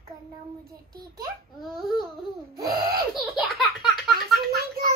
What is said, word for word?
करना मुझे, ठीक है?